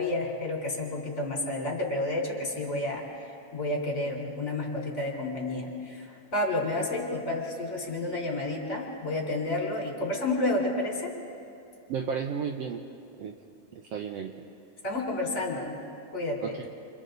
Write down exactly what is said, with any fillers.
Espero que sea un poquito más adelante, pero de hecho que sí voy a, voy a querer una mascotita de compañía. Pablo, me vas a disculpar, estoy recibiendo una llamadita, voy a atenderlo y conversamos luego, ¿te parece? Me parece muy bien, está bien, Erika. Estamos conversando, cuídate. Okay.